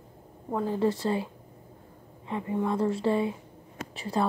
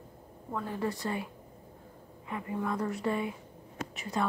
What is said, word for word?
wanted to say Happy Mother's Day two thousand